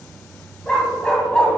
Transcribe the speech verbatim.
(no speech)